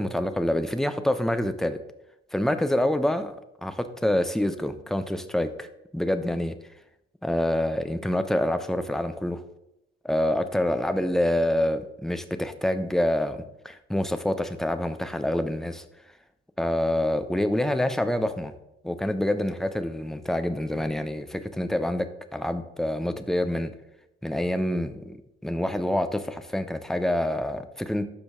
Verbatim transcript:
متعلقه باللعبه دي، فدي هحطها في المركز الثالث. في المركز الاول بقى هحط سي اس جو، كاونتر سترايك. بجد يعني آه يمكن من اكتر الالعاب شهرة في العالم كله. آه اكتر الالعاب اللي مش بتحتاج آه مواصفات عشان تلعبها، متاحه لاغلب الناس. آه وليه- وليها لها شعبيه ضخمه، وكانت بجد من الحاجات الممتعه جدا زمان. يعني فكره ان انت يبقى عندك العاب مالتي بلاير من من ايام، من واحد وهو طفل حرفيا، كانت حاجه. فكره